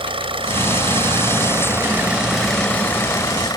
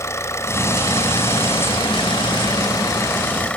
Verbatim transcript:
(no speech)